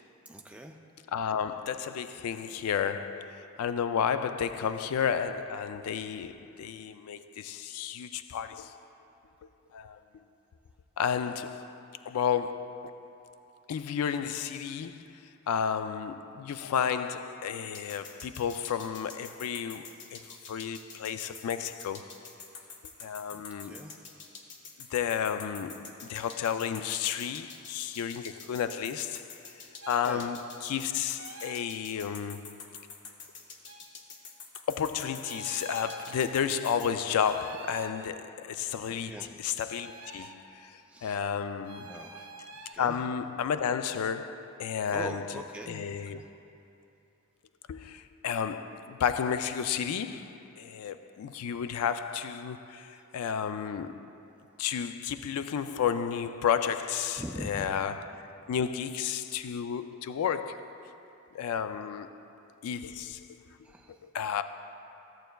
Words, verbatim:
Okay. Um, that's a big thing here. I don't know why, but they come here and, and they they make these huge parties. And well, if you're in the city, um, you find uh, people from every every place of Mexico. Um, Okay. the um, the hotel industry here in Cancun, at least, Yeah. um, gives a um, opportunities. Uh, th- there is always job and stability. Yeah. Stability. Um, Oh. Okay. I'm I'm a dancer, Oh, and okay. uh, um, back in Mexico City, uh, you would have to um, to keep looking for new projects, uh, new gigs to to work. Um, it's